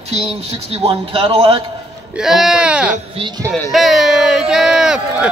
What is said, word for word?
nineteen sixty-one Cadillac. Yeah! Owned by Jeff V K. Hey, Jeff!